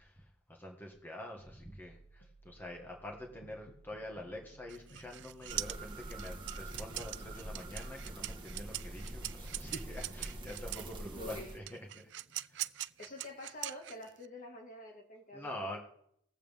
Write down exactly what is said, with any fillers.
bastante despiadados, así que, o sea, aparte de tener todavía la Alexa ahí escuchándome y de repente que me responda a las tres de la mañana que no me entendió lo que dije, pues sí, ya, ya está un poco preocupante. ¿Eso te ha pasado? ¿Que a las tres de la mañana de repente... No,